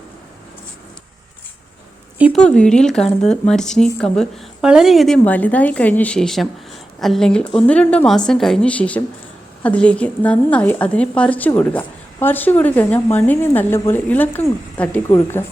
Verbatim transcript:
ഇപ്പോൾ വീഡിയോയിൽ കാണുന്നത് മരിച്ചിനി കമ്പ് വളരെയധികം വലുതായി കഴിഞ്ഞ ശേഷം അല്ലെങ്കിൽ ഒന്ന് രണ്ടോ മാസം കഴിഞ്ഞ ശേഷം അതിലേക്ക് നന്നായി അതിനെ പറിച്ചു കൊടുക്കുക. പറിച്ചു കൊടുത്തു കഴിഞ്ഞാൽ മണ്ണിനെ നല്ലപോലെ ഇളക്കം തട്ടി കൊടുക്കുക.